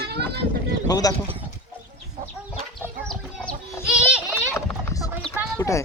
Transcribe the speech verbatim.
बघू दाखव कुठं आहे